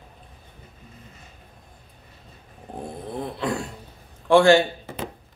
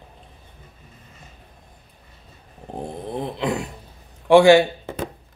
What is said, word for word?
OK，